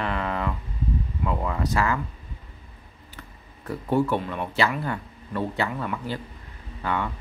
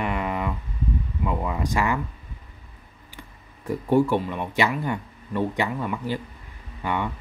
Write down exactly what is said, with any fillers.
à, màu xám, cuối cùng là màu trắng ha, nu trắng là mắc nhất đó.